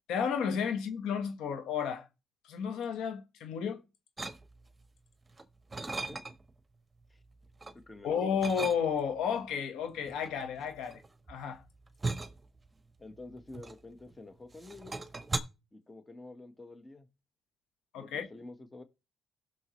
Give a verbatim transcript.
Te da una velocidad de veinticinco kilómetros por hora. Pues en dos horas ya se murió. Oh, ok, ok, I got it, I got it. Ajá. Entonces sí, de repente se enojó conmigo y como que no me habló en todo el día. Ok. Salimos esa vez